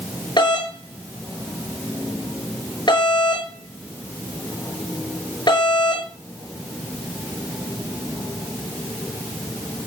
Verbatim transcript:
(no speech)